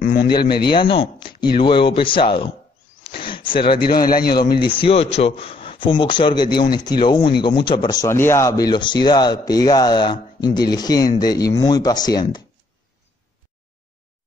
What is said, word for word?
mundial mediano y luego pesado. Se retiró en el año dos mil dieciocho. Fue un boxeador que tenía un estilo único, mucha personalidad, velocidad, pegada, inteligente y muy paciente.